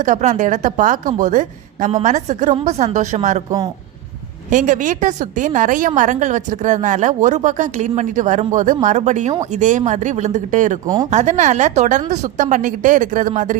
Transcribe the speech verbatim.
அதுக்கப்புறம் அந்த இடத்த பார்க்கும்போது நம்ம மனசுக்கு ரொம்ப சந்தோஷமாக இருக்கும். எங்கள் வீட்டை சுற்றி நிறைய மரங்கள் வச்சுருக்கிறதுனால ஒரு பக்கம் க்ளீன் பண்ணிட்டு வரும்போது மறுபடியும் இதே மாதிரி விழுந்துக்கிட்டே இருக்கும். அதனால தொடர்ந்து சுத்தம் பண்ணிக்கிட்டே இருக்கிறது மாதிரி